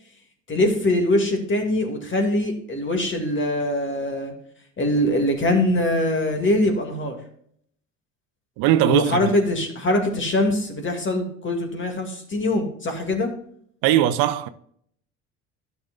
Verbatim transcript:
تلف للوش التاني وتخلي الوش اللي كان ليل يبقى نهار. وانت بص وحركة حركة الشمس بتحصل كل ثلاثمية وخمسة وستين يوم، صح كده؟ ايوه صح.